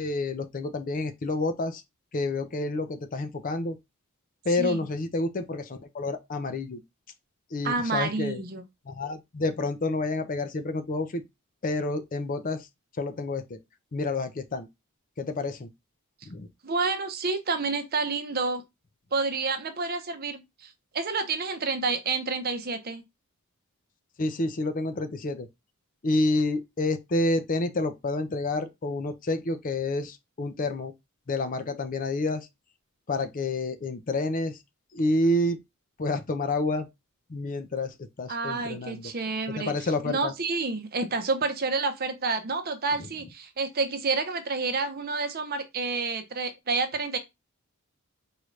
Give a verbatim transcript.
eh, los tengo también en estilo botas, que veo que es lo que te estás enfocando, pero no Sí, sé si te gusten porque son de color amarillo. Y tú sabes que amarillo. ajá, de pronto no vayan a pegar siempre con tu outfit, pero en botas solo tengo este. Míralos, aquí están. ¿Qué te parecen? Bueno, sí, también está lindo. Podría, me podría servir. Ese lo tienes en treinta y- en treinta y siete. Sí, sí, sí lo tengo en treinta y siete. Y este tenis te lo puedo entregar con un obsequio que es un termo de la marca también Adidas para que entrenes y puedas tomar agua mientras estás Ay, qué entrenando. ¿Qué te chévere. parece la No, oferta? sí, está súper chévere la oferta. No, total, sí. Este, quisiera que me trajeras uno de esos mar- eh, tre- talla treinta.